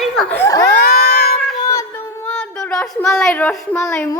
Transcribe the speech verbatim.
Madhu Madhu rasmalai rasmalai